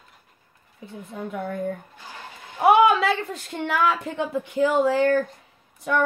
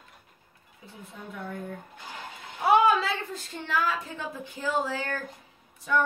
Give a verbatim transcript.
Fix some sunshine right here. Oh, Megafish cannot pick up the kill there. Sorry.